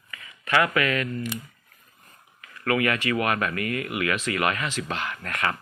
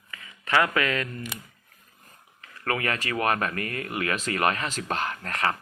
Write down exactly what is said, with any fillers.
ถ้าเป็นลงยาจีวรแบบนี้เหลือสี่ร้อยห้าสิบบาทนะครับ